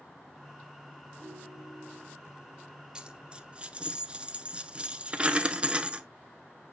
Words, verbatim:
(no speech)